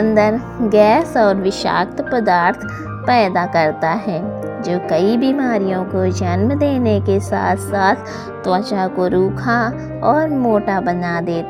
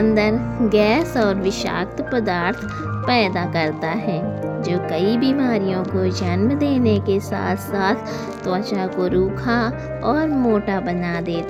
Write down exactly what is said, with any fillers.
अंदर गैस और विषाक्त पदार्थ पैदा करता है, जो कई बीमारियों को जन्म देने के साथ साथ त्वचा को रूखा और मोटा बना देता है।